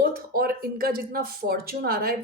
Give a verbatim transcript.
और इनका जितना फॉर्च्यून आ रहा है